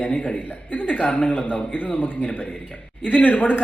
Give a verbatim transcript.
കഴിയില്ല. ഇതിന്റെ കാരണങ്ങൾ എന്താവും? ഇത് നമുക്ക് ഇങ്ങനെ പരിഹരിക്കാം. ഇതിന് ഒരുപാട്